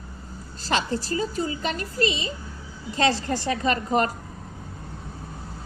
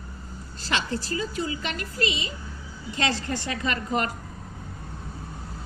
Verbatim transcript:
সাথে ছিল চুলকানি ফ্রি ঘ্যাস ঘ্যাসা ঘর ঘর।